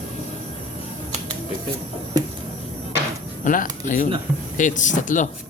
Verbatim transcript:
Wala, ayun. Hits, tatlo.